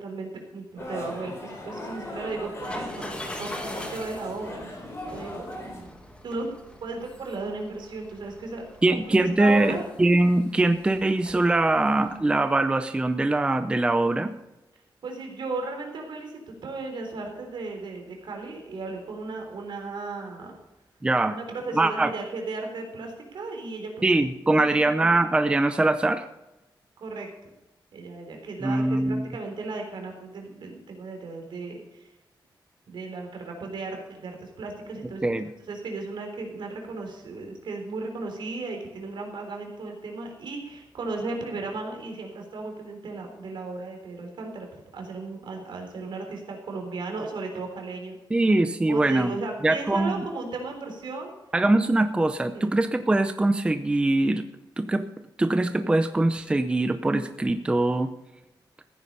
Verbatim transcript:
¿Quién, quién te, quién, quién te hizo la, la evaluación de la, de la obra? Pues sí, yo realmente fui al Instituto de Bellas Artes de, de, de Cali y hablé con una, una, una Ya. profesora Ah, allá que es de arte plástica y ella pues sí, con Adriana, Adriana Salazar. correcto, ella, ella que es la, que es Mm, prácticamente la decana pues, del, del tema de, allá de, de la carrera pues, de, arte, de artes plásticas, ok. entonces entonces que ella es una que, una reconoc- que es muy reconocida y que tiene un gran bagaje en todo el tema y conoce de primera mano y siempre ha estado muy pendiente de la, de la obra de Pedro Alcántara, a ser un, a, a ser un artista colombiano, sobre todo caleño, Sí, sí, como te digo, o bueno, sea, ya piénsalo como con, un tema de inversión. hagamos una cosa. ¿Tú crees que puedes conseguir, tú, que, tú crees que puedes conseguir por escrito